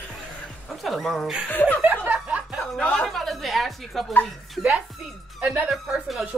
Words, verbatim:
I'm telling mom. No, I'm about to ask you a couple weeks. That's the, another personal choice.